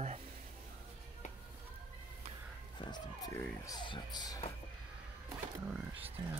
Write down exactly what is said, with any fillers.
Fast and Furious. That's, I don't understand.